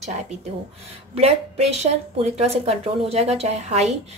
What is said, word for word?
चाय पीते हो। ब्लड प्रेशर पूरी तरह से कंट्रोल हो जाएगा, चाहे हाई